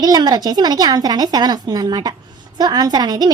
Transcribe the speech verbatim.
Middle number వచ్చేసి మనకి answer అనేది సెవెన్ వస్తుంది అనమాట. సో ఆన్సర్ అనేది